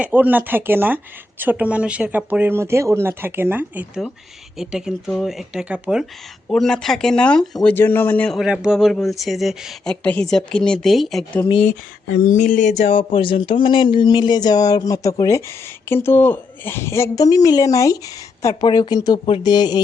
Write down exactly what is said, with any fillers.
ওড়না থাকে না, ছোট মানুষের কাপড়ের মধ্যে ওড়না থাকে না। এই তো এটা কিন্তু একটা কাপড়, ওড়না থাকে না, ওই জন্য মানে ওরা বাবর বলছে যে একটা হিজাব কিনে দেই, একদমই মিলে যাওয়া পর্যন্ত, মানে মিলে যাওয়ার মতো করে, কিন্তু একদমই মিলে নাই, তারপরেও কিন্তু উপর দিয়ে এই